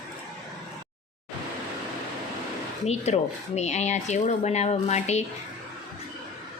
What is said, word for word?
મિત્રો મેં અહીંયા ચેવડો બનાવવા માટે